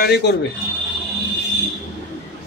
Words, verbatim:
করবে।